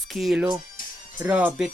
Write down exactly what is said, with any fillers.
kilo. Robię